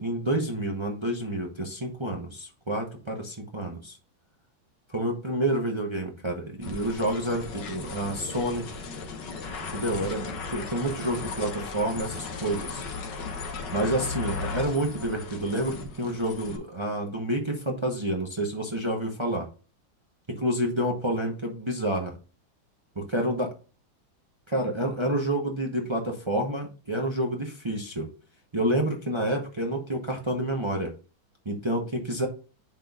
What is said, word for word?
Em dois mil, no ano dois mil, eu tenho cinco anos. quatro para cinco anos. Foi o meu primeiro videogame, cara. E os jogos eram a Sonic, entendeu? Era, tinha muito jogo de plataforma, essas coisas. Mas assim, era muito divertido. Eu lembro que tinha um jogo uh, do Mickey Fantasia, não sei se você já ouviu falar. Inclusive deu uma polêmica bizarra. Porque era um da... Cara, era, era um jogo de, de plataforma e era um jogo difícil. E eu lembro que na época eu não tinha um cartão de memória. Então eu tinha que,